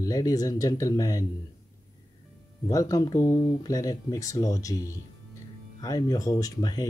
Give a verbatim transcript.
Ladies and gentlemen, welcome to Planet Mixology. I am your host Mahesh.